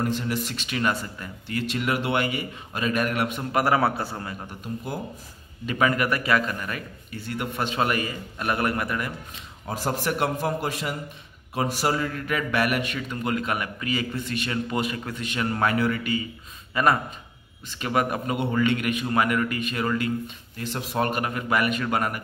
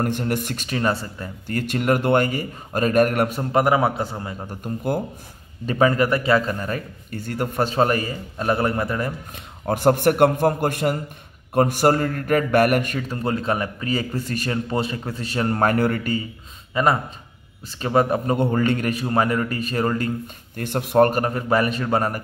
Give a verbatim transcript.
Percentage sixteen आ सकता है। तो ये चिल्लर दो आएंगे और एक डायरेक्ट लमसम पंद्रह मार्क का सम आएगा। तो तुमको डिपेंड करता है क्या करना है, राइट। इजी तो फर्स्ट वाला ही है, अलग अलग मेथड है। और सबसे confirm question consolidated balance sheet तुमको निकालना है, pre acquisition, post acquisition, minority, है ना। उसके बाद अपनों को holding ratio, minority, share holding, तो ये सब सॉल्व करना, फिर बैलेंस शीट बनाना।